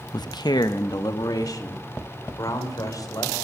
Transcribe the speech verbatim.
with care and deliberation. Brown fresh left.